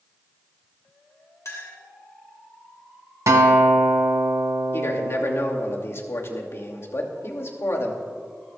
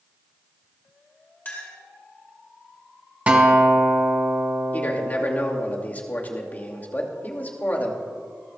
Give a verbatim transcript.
Peter had never known one of these fortunate beings, but he was for them.